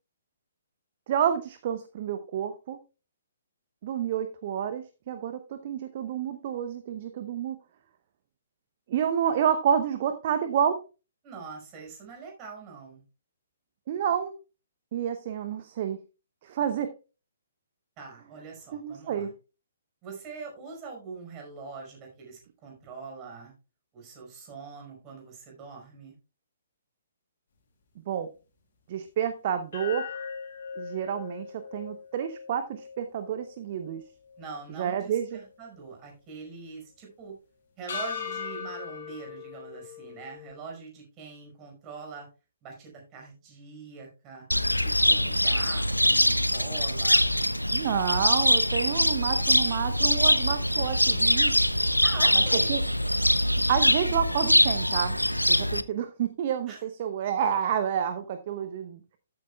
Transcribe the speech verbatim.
Dar o descanso para o meu corpo, dormir oito horas e agora eu tô tem dia que eu durmo doze, tem dia que eu durmo e eu não eu acordo esgotada igual. Nossa, isso não é legal não. Não. E assim, eu não sei o que fazer. Tá, olha Eu só, não vamos lá. sei. Você usa algum relógio daqueles que controla o seu sono quando você dorme? Bom, despertador, geralmente eu tenho três, quatro despertadores seguidos. Não, Já não é desde despertador, aqueles tipo relógio de marombeiro, digamos assim, né, relógio de quem controla batida cardíaca, tipo um Garmin, um Polar. Não, eu tenho no máximo, no máximo um smartwatchzinho, Ah, mas que ok. aqui às vezes eu acordo sem, tá. Eu já tentei dormir, eu não sei se eu erro com aquilo de